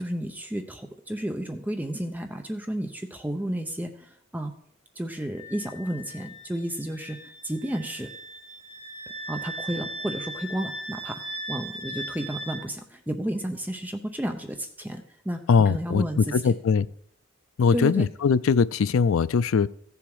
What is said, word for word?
就是你去投就是有一种归零心态吧，就是说你去投入那些啊，就是一小部分的钱，就意思就是即便是啊他亏了，或者说亏光了，哪怕往就退一万万步想，也不会影响你现实生活质量这个钱。那你可哦，能要问我我觉得问自己对，我觉得你对对对。说的这个提醒我就是